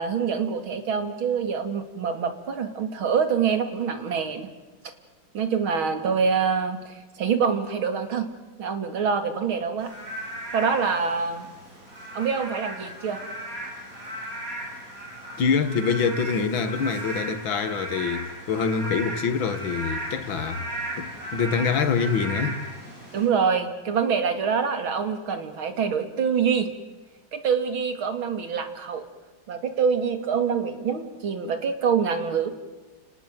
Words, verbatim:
Và hướng dẫn cụ thể cho ông chứ giờ ông mập mập quá rồi, ông thở tôi nghe nó cũng nặng nề. Nói chung là tôi uh, sẽ giúp ông thay đổi bản thân, là ông đừng có lo về vấn đề đó quá. Sau đó là ông biết ông phải làm gì chưa? Chưa, thì bây giờ tôi nghĩ là lúc này tôi đã đẹp trai rồi thì tôi hơi ngưng kỹ một xíu rồi thì chắc là tôi tán gái thôi chứ gì nữa. Đúng rồi, cái vấn đề là chỗ đó, đó là ông cần phải thay đổi tư duy. Cái tư duy của ông đang bị lạc hậu và cái tư duy của ông đang bị nhấn chìm vào cái câu ngạn ngữ.